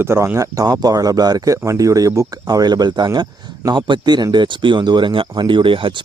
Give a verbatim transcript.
தருவாங்க. டாப் அவைலபிளாக இருக்குது. வண்டியுடைய புக் அவைலபிள் தாங்க. நாற்பத்தி ரெண்டு ஹெச்பி வந்து வருங்க வண்டியுடைய ஹெச்